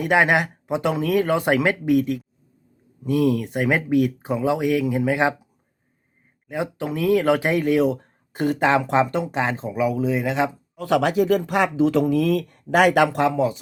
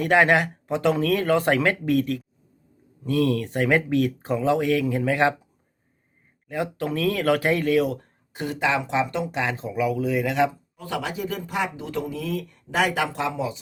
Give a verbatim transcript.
นี่ได้นะพอตรงนี้เราใส่เม็ดบีดอีกนี่ใส่เม็ดบีดของเราเองเห็นไหมครับแล้วตรงนี้เราใช้เร็วคือตามความต้องการของเราเลยนะครับเราสามารถจะเลื่อนภาพดูตรงนี้ได้ตามความเหมาะสม